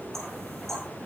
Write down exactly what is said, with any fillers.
(no speech)